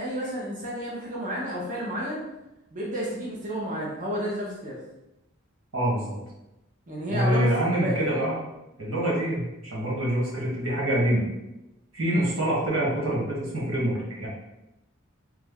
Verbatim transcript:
اي مثلا انسان يعمل حاجه معينه او فعل معين بيبدا يستجيب استجابه معينه، هو ده الجافا سكريبت. اه بالظبط. يعني هي عباره عن واهم من حاجات كده كده. بقى، اللغه دي عشان برضه الجافا سكريبت دي حاجه قديمه، في امم. مصطلح طلع الفتره اللي فاتت اسمه فريم ورك.